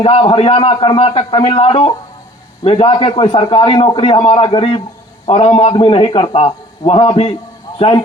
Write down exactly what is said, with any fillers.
पंजाब, हरियाणा, कर्नाटक, तमिलनाडु में जाके कोई सरकारी नौकरी हमारा गरीब और आम आदमी नहीं करता, वहां भी